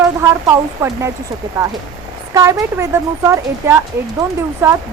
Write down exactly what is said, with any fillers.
मुसळधार पाऊस पडण्याची शक्यता आहे. स्कायमेट वेदरनुसार येत्या एक दोन दिवसात